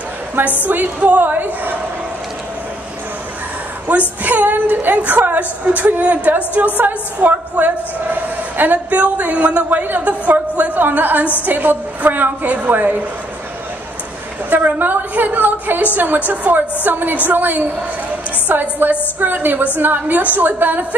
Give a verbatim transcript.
My sweet boy was pinned and crushed between an industrial-sized forklift and a building when the weight of the forklift on the unstable ground gave way. The remote hidden location, which affords so many drilling sites less scrutiny, was not mutually beneficial.